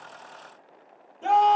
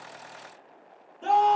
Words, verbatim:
No!